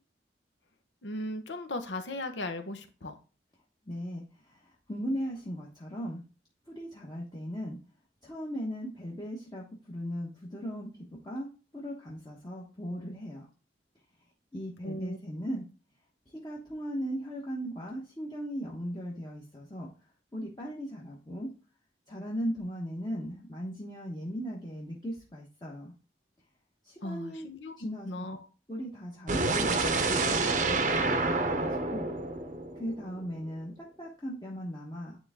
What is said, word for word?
음, 좀 더 자세하게 알고 싶어. 네, 궁금해하신 것처럼 뿔이 자랄 때에는 처음에는 벨벳이라고 부르는 부드러운 피부가 뿔을 감싸서 보호를 해요. 이 오, 벨벳에는 피가 통하는 혈관과 신경이 연결되어 있어서 뿔이 빨리 자라고, 자라는 동안에는 만지면 예민하게 느낄 수가 있어요. 아, 시간이 신기하구나. 지나서 뿔이 다 자라고 겉이 부드러워지고 그 다음에는 딱딱한 뼈만 남아